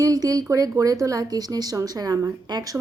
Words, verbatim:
তিল তিল করে গড়ে তোলা কৃষ্ণের সংসার আমার। এক